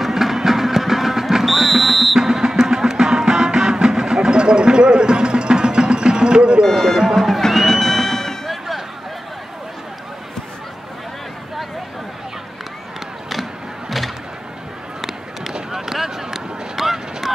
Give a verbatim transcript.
Attention!